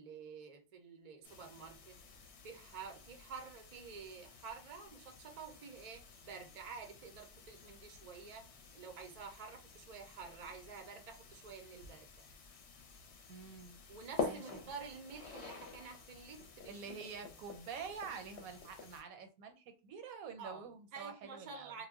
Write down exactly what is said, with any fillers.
في السوبر ماركت في حر في حر فيه حاره مشطشطه وفيه ايه برد عادي، بتقدر تحط من دي شويه، لو عايزاها حاره حط شويه حر، عايزاها بارده حط شويه من البارده. ونفس مقدار الملح اللي حكينا في الليست اللي هي كوبايه عليهم معلقه ملح كبيره ونلوهم سوا حلو. ما شاء الله.